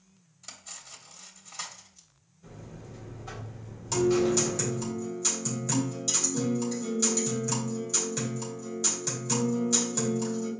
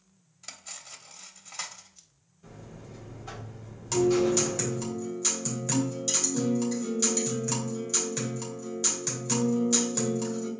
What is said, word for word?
(no speech)